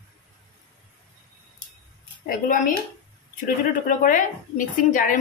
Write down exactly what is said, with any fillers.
এগুলো আমি ছোটো ছোটো টুকরো করে মিক্সিং জারের